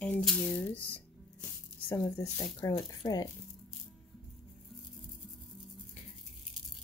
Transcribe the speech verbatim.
and use some of this acrylic frit